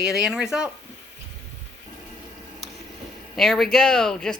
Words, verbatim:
See the end result. There we go. Just